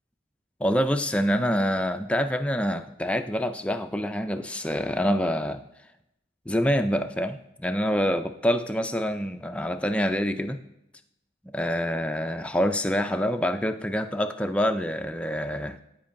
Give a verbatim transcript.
والله بص، يعني انا انت عارف يا ابني، انا كنت عادي بلعب سباحه وكل حاجه، بس انا ب... زمان بقى فاهم. يعني انا بطلت مثلا على تانية اعدادي كده. آه، حوار السباحه ده، وبعد كده اتجهت اكتر بقى